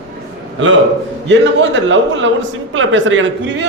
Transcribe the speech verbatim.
hello என்னமோ இந்த love லவ்னு சிம்பிளா பேசுற எனக்கு புரியவே